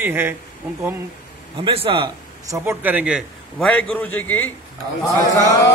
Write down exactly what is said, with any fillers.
है उनको हम हमेशा सपोर्ट करेंगे। वाहेगुरु जी की